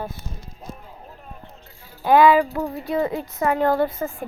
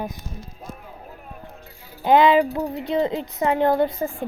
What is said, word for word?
Eğer bu video üç saniye olursa